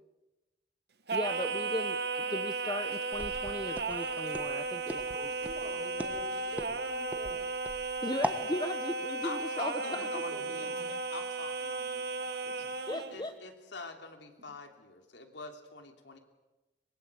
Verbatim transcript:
Yeah, but we didn't. Did we start in twenty twenty or twenty twenty-one? I think it was. Do you, do you, do we do this all the time? It's, it's uh, going to be five years. It was twenty twenty.